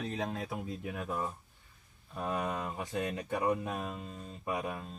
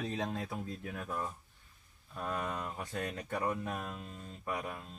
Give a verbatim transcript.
lang na itong video na to uh, kasi nagkaroon ng parang